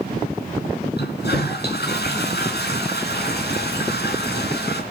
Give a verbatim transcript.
(no speech)